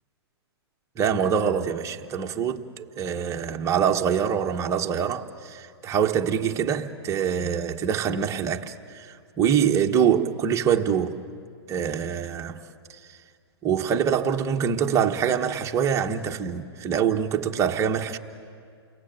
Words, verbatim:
لا، ما هو ده غلط يا باشا. انت المفروض آه، معلقه صغيره ورا معلقه صغيره، تحاول تدريجي كده ت- تدخل ملح الاكل، ودوق كل شويه تدوق. آه، وخلي بالك برضو ممكن تطلع الحاجه مالحه شويه، يعني انت في ال- في الاول ممكن تطلع الحاجه مالحه شويه.